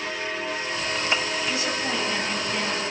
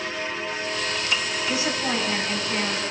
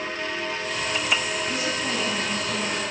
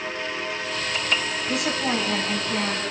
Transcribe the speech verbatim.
Disappointment and fear.